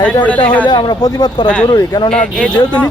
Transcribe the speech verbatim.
এটা এটা হলে আমরা প্রতিবাদ করা জরুরি, কেননা যেহেতু